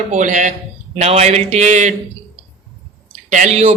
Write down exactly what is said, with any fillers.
pole hai. Now I will tell you